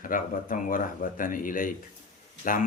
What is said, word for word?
raghbatan wa rahbatan ilaik.